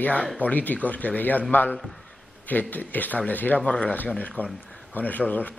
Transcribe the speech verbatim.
Había políticos que veían mal que estableciéramos relaciones con, con esos dos países.